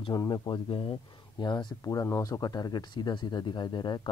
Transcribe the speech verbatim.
Zone में पहुंच गए हैं। यहाँ से पूरा नौ सौ का टारगेट सीधा सीधा दिखाई दे रहा है।